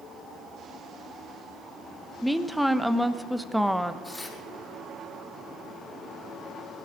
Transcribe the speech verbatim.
Meantime, a month was gone.